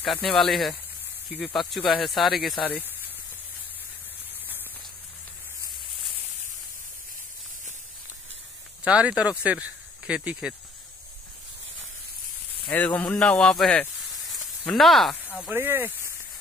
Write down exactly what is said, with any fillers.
काटने वाले हैं क्योंकि पक चुका है सारे के सारे। चारों तरफ से खेती खेत। ये देखो मुन्ना वहां पे है। मुन्ना बढ़िया